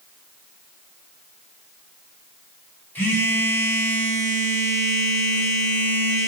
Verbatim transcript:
(no speech)